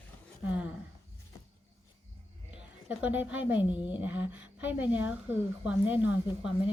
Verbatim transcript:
อ่าแล้วก็ได้ไพ่ใบนี้นะคะไพ่ใบนี้ก็คือความแน่นอนคือความไม่